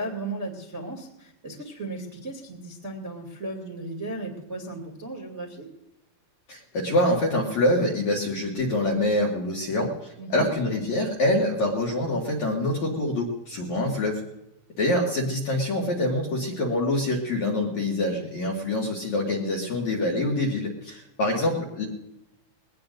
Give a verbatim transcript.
Pas vraiment la différence. Est-ce que tu peux m'expliquer ce qui distingue d'un fleuve d'une rivière et pourquoi c'est important en géographie? Bah, tu vois, en fait, un fleuve, il va se jeter dans la mer ou l'océan, alors qu'une Mhm. rivière, elle, va rejoindre en fait un autre cours d'eau, souvent un fleuve. D'ailleurs, cette distinction, en fait, elle montre aussi comment l'eau circule hein, dans le paysage et influence aussi l'organisation des vallées ou des villes. Par exemple,